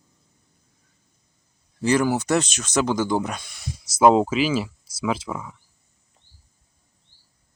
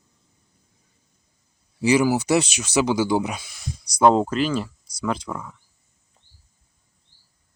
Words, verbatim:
Віримо в те, що все буде добре. Слава Україні! Смерть ворогам!